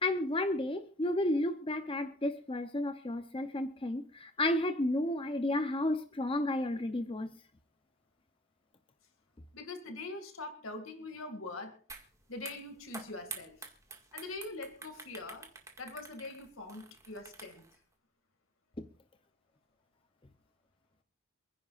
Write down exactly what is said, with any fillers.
And one day you will look back at this version of yourself and think, I had no idea how strong I already was. Because the day you stop doubting with your worth, the day you choose yourself, and the day you let go fear, that was the day you found your strength.